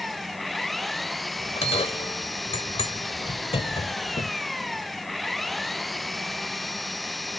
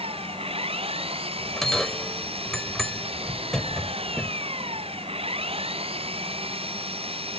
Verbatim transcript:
(no speech)